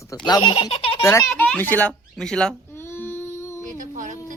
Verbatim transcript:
लाव मिशी जरा मिशी लाव मिशी लाव